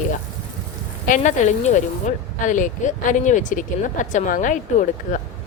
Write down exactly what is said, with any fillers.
ചെയ്യുക. എണ്ണ തെളിഞ്ഞു വരുമ്പോൾ അതിലേക്ക് അരിഞ്ഞു വെച്ചിരിക്കുന്ന പച്ചമാങ്ങ ഇട്ട് കൊടുക്കുക.